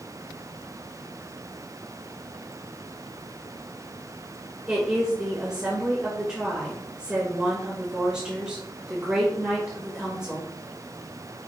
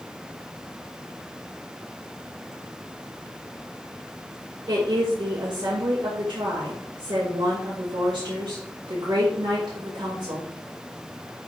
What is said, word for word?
"It is the assembly of the tribe," said one of the foresters, the great knight of the council.